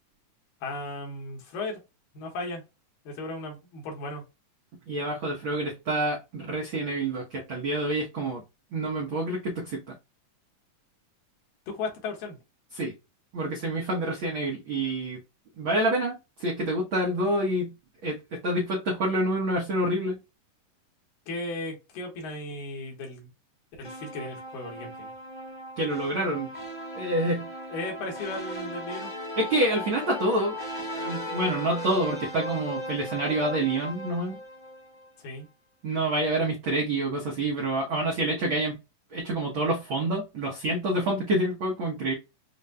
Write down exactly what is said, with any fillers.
Am, Freud, no falla. De seguro es una- un port bueno. Y abajo de Frogger está Resident Evil dos, que hasta el día de hoy es como, no me puedo creer que esto exista. ¿Tú jugaste esta versión? Sí, porque soy muy fan de Resident Evil y vale la pena si es que te gusta el dos y eh, estás dispuesto a jugarlo de nuevo en una versión horrible. ¿Qué, qué opinas del el feel que tiene el juego, el gameplay? Que lo lograron. Eh, ¿Es parecido al del libro? Es que al final está todo. Bueno, no todo, porque está como el escenario A de Leon, ¿no? Sí. No vaya a ver a mister X o cosas así, pero aún así el hecho de que hayan hecho como todos los fondos, los cientos de fondos que tiene el juego, como increíble.